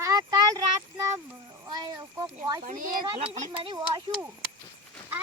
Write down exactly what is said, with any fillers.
આ કાલ રાતના કોક વોશુ દેવા દીધી મારી વોશુ